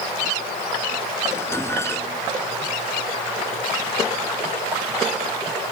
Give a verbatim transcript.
(no speech)